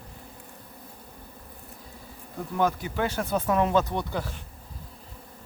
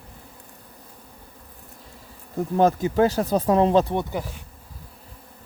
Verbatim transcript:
Тут матки пешать в основном в отводках.